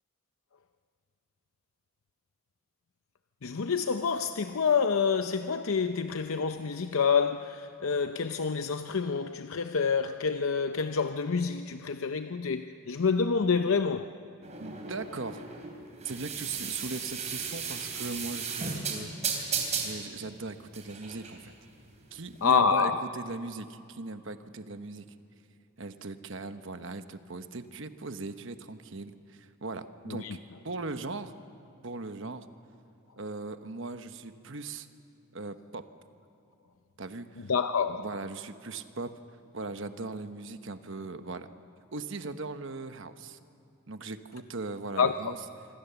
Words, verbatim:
Je voulais savoir, c'était quoi, euh, c'est quoi tes, tes préférences musicales, euh, quels sont les instruments que tu préfères, quel, euh, quel genre de musique tu préfères écouter. Je me demandais vraiment. D'accord. C'est bien que tu sou- soulèves cette question parce que moi, je- je- j'adore écouter de la musique en fait. Qui n'aime pas écouter Ah, de la musique? Qui n'aime pas écouter de la musique? Elle te calme, voilà, elle te pose. T'es- tu es posé, tu es tranquille. Voilà. Donc, oui. pour le genre, pour le genre, euh, moi, je suis plus euh, pop. T'as vu? D'accord. Voilà, je suis plus pop. Voilà, j'adore les musiques un peu. Voilà. Aussi, j'adore le house. Donc, j'écoute, euh, voilà, le D'accord. house.